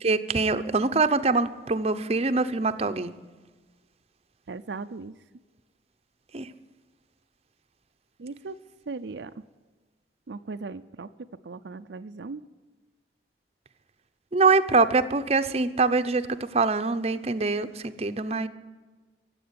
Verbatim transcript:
Porque quem eu, eu nunca levantei a mão pro meu filho e meu filho matou alguém. Pesado isso. É. Isso seria uma coisa imprópria para colocar na televisão? Não é imprópria, é porque assim, talvez do jeito que eu tô falando, não dê a entender o sentido, mas